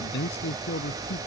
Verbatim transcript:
densely filled with people.